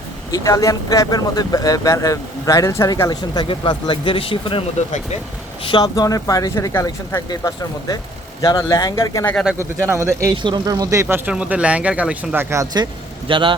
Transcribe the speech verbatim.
Italian ক্র্যাপের মধ্যে bridal sari collection থাকবে, plus luxury শিফনের মধ্যেও থাকবে, সব ধরনের পাড়ি শাড়ি কালেকশন থাকবে এই পাঁচটার মধ্যে। যারা লেহেঙ্গার কেনাকাটা করতে চান আমাদের এই শোরুমটার মধ্যে এই পাঁচটার মধ্যে লেহেঙ্গার কালেকশন রাখা আছে। যারা